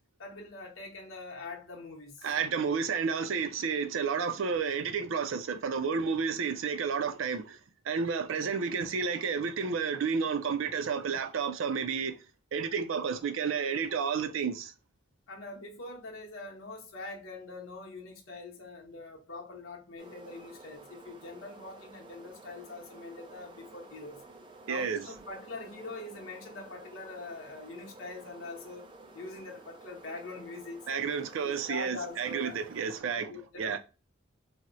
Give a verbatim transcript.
that will uh, take and the, add the movies. Add the movies, and also it's a, it's a lot of uh, editing process for the old movies. It's take a lot of time, and uh, present we can see like everything we're doing on computers or laptops or maybe editing purpose. We can uh, edit all the things. And uh, before there is uh, no swag and uh, no unique styles and uh, proper not maintain the unique styles. If you general walking and general styles also maintain the before heroes. Now Yes. some particular hero is uh, mentioned the particular uh, unique styles and also using that particular background musics Background with scores, swag yes, I agree also with it. Yes, fact. with uh, Yeah.